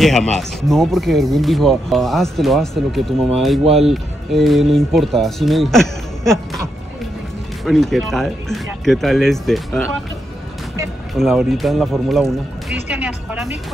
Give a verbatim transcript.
Que jamás. No, porque Erwin dijo, oh, háztelo, háztelo, que tu mamá igual eh, no importa, así me dijo. Bueno, ¿y qué tal? ¿Qué tal este? Ah. Con la ahorita en la Fórmula uno. Cristian, y hasta ahora mi